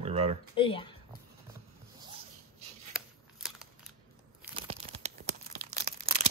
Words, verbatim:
We ready? Yeah.